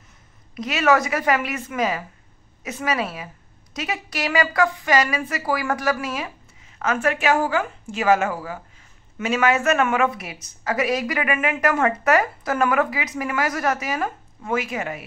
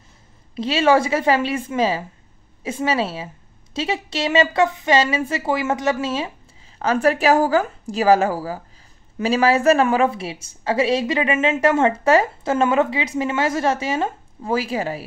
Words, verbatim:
ये logical families में है, इसमें नहीं है, ठीक है। के मैप का फैन से कोई मतलब नहीं है। आंसर क्या होगा, ये वाला होगा, minimise the number of gets. अगर एक भी रिडंडेंट टर्म हटता है तो नंबर ऑफ गेट्स मिनिमाइज हो जाते हैं ना, वही कह रहा है।